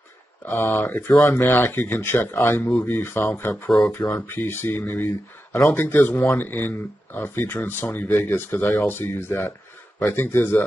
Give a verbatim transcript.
Uh, if you're on Mac, you can check iMovie, Final Cut Pro. If you're on P C, maybe, I don't think there's one in uh, featuring Sony Vegas, because I also use that. But I think there's a